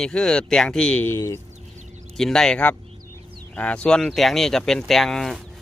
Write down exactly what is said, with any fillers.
นี่คือแตงที่กินได้ครับอ่าส่วนแตงนี่จะเป็นแตง